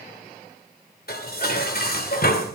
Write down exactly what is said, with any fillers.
(no speech)